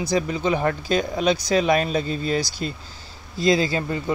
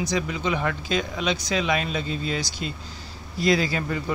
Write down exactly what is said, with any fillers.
इनसे बिल्कुल हट के अलग से लाइन लगी हुई है इसकी, ये देखें बिल्कुल